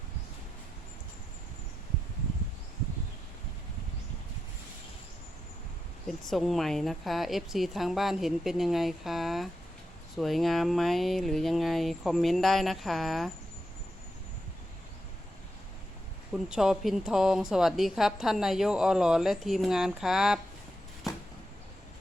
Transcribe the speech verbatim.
เป็นทรงใหม่นะคะ เอฟ ซี ทางบ้านเห็นเป็นยังไงคะสวยงามไหมหรือยังไงคอมเมนต์ได้นะคะคุณชอพินทองสวัสดีครับท่านนายกอหลอและทีมงานครับ